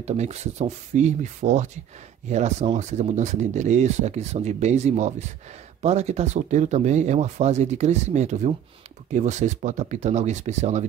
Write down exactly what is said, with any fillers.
Também com posição firme e forte em relação a seja mudança de endereço, aquisição de bens e imóveis. Para quem está solteiro também é uma fase de crescimento, viu? Porque vocês podem estar pintando alguém especial na vida